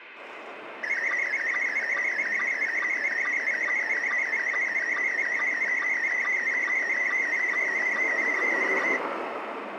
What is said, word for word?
(no speech)